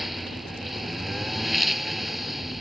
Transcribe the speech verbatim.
(no speech)